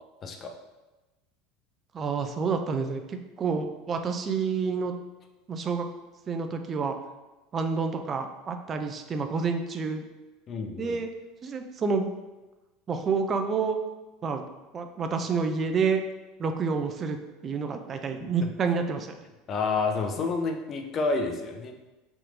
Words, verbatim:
確か。ああ、そうだったんですね。結構私のまあ小学生の時は、アンドンとかあったりして、まあ、午前中うん。で、そしてその、まあ、放課後、まあ、わ私の家で録音をするっていうのが大体日課になってましたね。ああ、でもそのね日課はいいですよね。